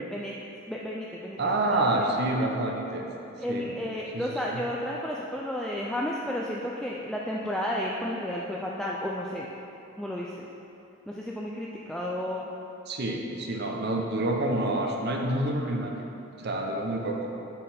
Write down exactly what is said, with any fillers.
Benítez, Be- Benítez, Benítez, Ah, sí, eh, Rafa Benítez. el, Sí, eh, sí, lo sí, sa- sí. yo traje corazón por lo de James, pero siento que la temporada de él con el Real fue fatal, o no sé, ¿cómo lo viste? No sé si fue muy criticado. Sí, sí, no, no duró como, no, no duró ni un año. O sea, duró muy poco.